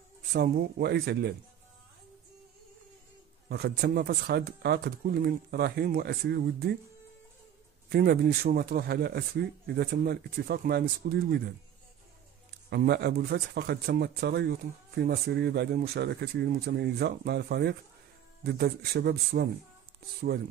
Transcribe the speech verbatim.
صامو وأيس علان. وقد تم فسخ عقد كل من رحيم وأسير الودي فيما بن شو مطروح على أسري إذا تم الاتفاق مع مسؤولي الوداد. أما أبو الفتح فقد تم التريث في مصيره بعد مشاركته المتميزة مع الفريق ضد شباب السوامي.